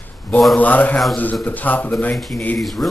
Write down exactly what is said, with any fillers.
Bought a lot of houses at the top of the nineteen eighties, really